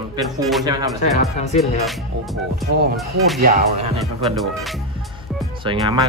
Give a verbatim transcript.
เป็นฟูใช่ไหมครับใช่ครับทั้งสิ้นเลยครับโอ้โหท่อมันโคตรยาวเลยฮะให้เพื่อนๆดูสวยงามมาก